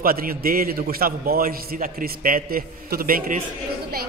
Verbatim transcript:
quadrinho dele, do Gustavo Borges e da Cris Petter. Tudo bem, Cris? Tudo bem.